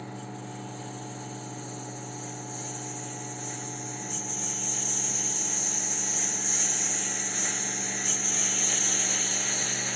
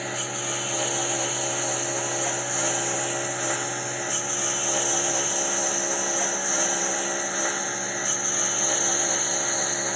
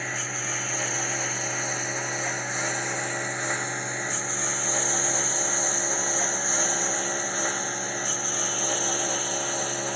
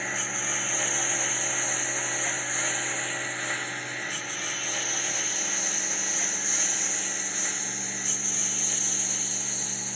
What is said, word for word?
(no speech)